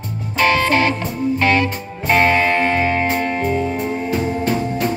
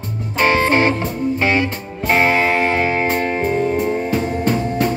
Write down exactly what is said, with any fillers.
(no speech)